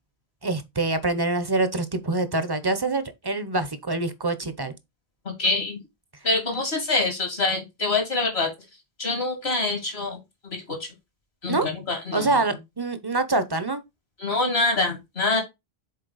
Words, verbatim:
Este, aprender a hacer otros tipos de tortas. Yo sé hacer el básico, el bizcocho y tal. Ok, pero ¿cómo se hace eso? O sea, te voy a decir la verdad, yo nunca he hecho un bizcocho, nunca, ¿No? nunca, O no, sea, n- una torta, ¿no? no, nada, nada.